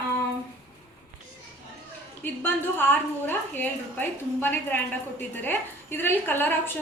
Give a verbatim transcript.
ಇದು ಬಂದು ಆರುನೂರ ಏಳು ರೂಪಾಯಿ. ತುಂಬಾ ಗ್ರ್ಯಾಂಡಾಗಿ ಕೊಟ್ಟಿದ್ದಾರೆ. ಇದರಲ್ಲಿ ಕಲರ್ ಆಪ್ಷನ್